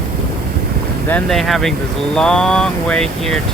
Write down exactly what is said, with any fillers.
Then they're having this long way here to